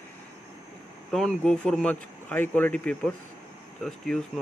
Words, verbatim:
Don't go for much high quality papers, just use